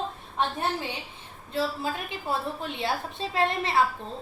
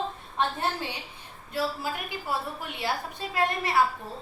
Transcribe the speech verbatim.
अध्ययन में जो मटर के पौधों को लिया, सबसे पहले मैं आपको